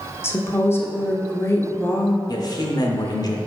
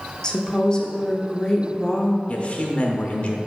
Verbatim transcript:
Suppose it were a great wrong. If few men were injured.